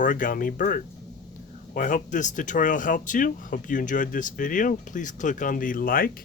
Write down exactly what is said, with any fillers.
origami bird. Well, I hope this tutorial helped you. Hope you enjoyed this video. Please click on the like